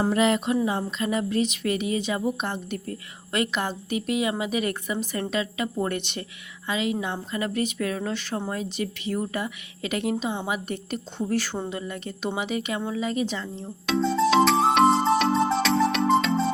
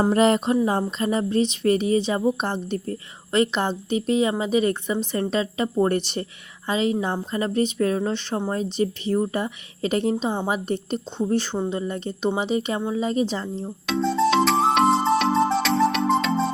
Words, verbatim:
আমরা এখন নামখানা ব্রিজ পেরিয়ে যাব কাকদ্বীপে। ওই কাকদ্বীপেই আমাদের এক্সাম সেন্টারটা পড়েছে। আর এই নামখানা ব্রিজ পেরোনোর সময় যে ভিউটা, এটা কিন্তু আমার দেখতে খুবই সুন্দর লাগে। তোমাদের কেমন লাগে জানিও।